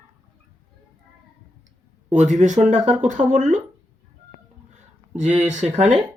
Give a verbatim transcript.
অধিবেশন ডাকার কথা বলল, যে সেখানে